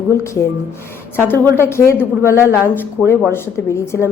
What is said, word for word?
গোল খেয়ে নিই। ছাতুর গোলটা খেয়ে দুপুরবেলা লাঞ্চ করে বরের সাথে বেরিয়েছিলাম